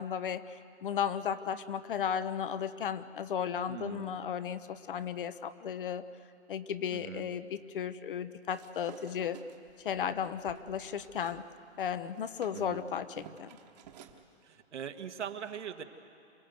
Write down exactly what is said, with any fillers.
ve bundan uzaklaşma kararını alırken zorlandın Hımm. mı? Örneğin sosyal medya hesapları, eee, gibi, Hı hı. eee, bir tür, üüü, dikkat dağıtıcı şeylerden uzaklaşırken, eee, nasıl Hı hı. zorluklar çektin? Eee, insanlara hayır de